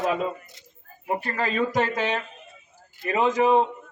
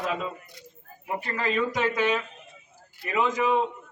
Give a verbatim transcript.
వాళ్ళు ముఖ్యంగా యూత్ అయితే ఈరోజు